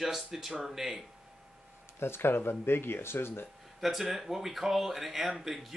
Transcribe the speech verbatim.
just the term name. That's kind of ambiguous, isn't it? That's an, what we call an ambiguity.